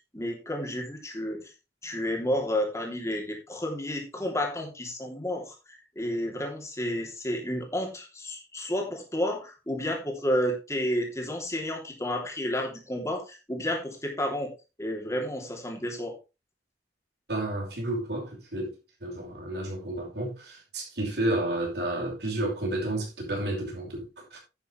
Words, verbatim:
Mais comme j'ai vu, tu, tu es mort euh, parmi les, les premiers combattants qui sont morts. Et vraiment, c'est, c'est une honte, soit pour toi, ou bien pour euh, tes, tes enseignants qui t'ont appris l'art du combat, ou bien pour tes parents. Et vraiment, ça, ça me déçoit. Ben, figure-toi que tu es, tu es genre un agent combattant, ce qui fait, euh, tu as plusieurs compétences qui te permettent genre, de